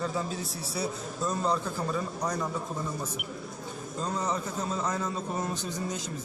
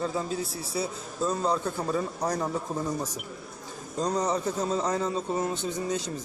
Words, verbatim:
Bunlardan birisi ise ön ve arka kameranın aynı anda kullanılması. Ön ve arka kameranın aynı anda kullanılması bizim ne işimiz?